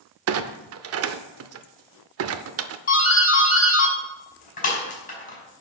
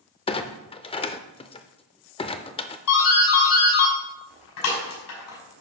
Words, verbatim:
(no speech)